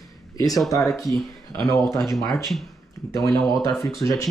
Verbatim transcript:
Esse altar aqui é meu altar de Marte, então ele é um altar fixo, eu já tinha